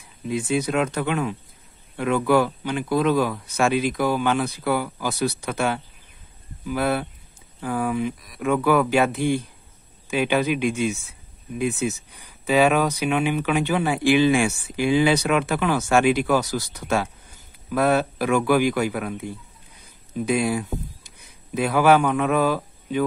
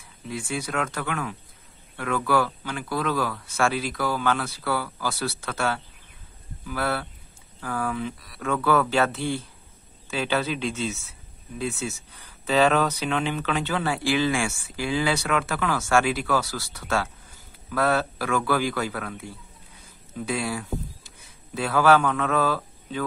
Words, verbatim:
disease रो अर्थ कौन रोग माने को रोग शारीरिक और मानसिक असुस्थता रोग व्याधि तो यहाँ हूँ डिजीज डिजीज तो यार सिनोनिम कौन हो ना इलनेस इलनेस रो अर्थ कौन शारीरिक असुस्थता बा रोग भी कही पारती देह बा मनर जो